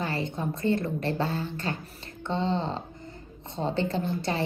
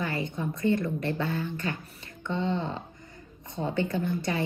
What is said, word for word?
คลายความเครียดลงได้บ้างค่ะก็ขอเป็นกำลังใจ